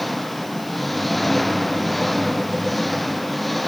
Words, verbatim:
(no speech)